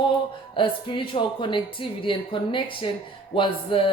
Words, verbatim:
uh, spiritual connectivity and connection was uh,